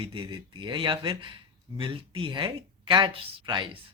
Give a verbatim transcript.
दे देती है या फिर मिलती है कैच प्राइज।